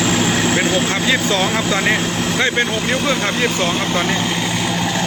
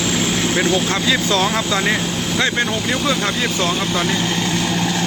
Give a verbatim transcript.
เป็นหกขับยี่สิบสองครับตอนนี้เฮ้ยเป็นหกนิ้วเครื่องขับยี่สิบสองครับตอนนี้